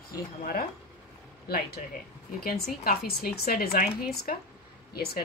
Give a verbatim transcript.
ये हमारा लाइटर है। यू कैन सी काफ़ी स्लीक सा डिज़ाइन है इसका। ये इसका